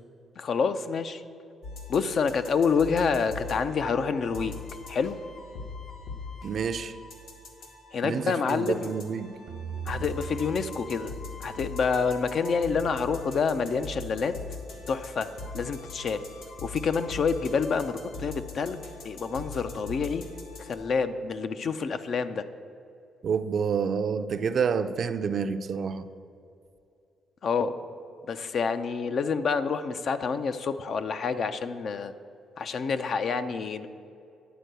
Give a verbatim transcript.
خلاص ماشي. بص انا كانت اول وجهه كانت عندي هيروح النرويج. حلو. ماشي. هناك بقى يا معلم هتبقى في اليونسكو كده، هتبقى المكان يعني اللي انا هروحه ده مليان شلالات تحفه لازم تتشاف، وفي كمان شويه جبال بقى متغطيه بالتلج، يبقى منظر طبيعي خلاب من اللي بتشوف في الافلام ده. اوبا، انت كده فاهم دماغي بصراحة. اه بس يعني لازم بقى نروح من الساعه تمانية الصبح ولا حاجه عشان عشان نلحق يعني